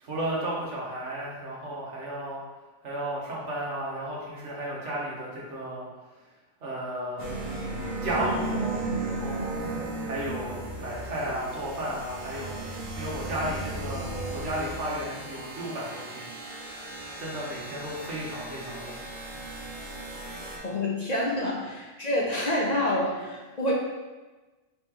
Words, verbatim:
除了照顾小孩，然后还要还要上班啊，然后平时还有家里的这个呃家务，然后还有买菜啊、做饭啊，还有因为我家里这个我家里花园有六百多平，真的每天都非常非常累。我的天哪，这也太大了！我